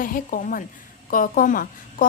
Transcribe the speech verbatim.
है common comma